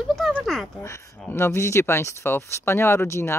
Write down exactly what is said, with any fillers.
No widzicie Państwo, wspaniała rodzina.